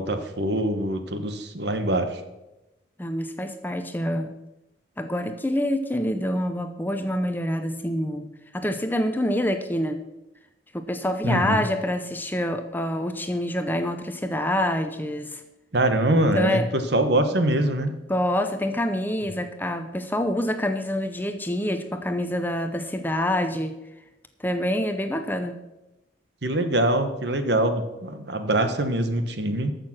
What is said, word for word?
Botafogo, todos lá embaixo. Ah, mas faz parte. é, Agora que ele, que ele deu uma hoje uma melhorada, assim. o- A torcida é muito unida aqui, né? Tipo, o pessoal viaja Uhum. pra assistir ah, o time jogar em outras cidades. Caramba, Então é, o é, pessoal gosta mesmo, né? gosta, tem camisa, a- o pessoal usa a camisa no dia a dia, tipo a camisa da, da cidade. Também é bem bacana. Que legal, que legal. Abraça mesmo o time.